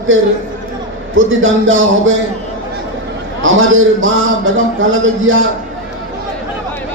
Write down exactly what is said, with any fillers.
প্রতিদান দেওয়া হবে। আমাদের মা বেগম খালেদা জিয়া